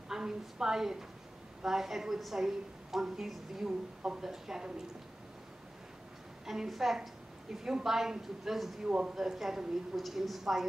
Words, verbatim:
I'm inspired by Edward Said on his view of the academy. And in fact, if you buy into this view of the academy, which inspires